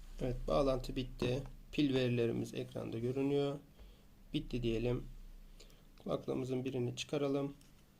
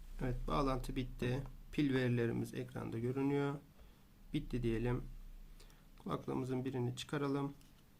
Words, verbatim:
Evet, bağlantı bitti. Pil verilerimiz ekranda görünüyor. Bitti diyelim. Kulaklığımızın birini çıkaralım.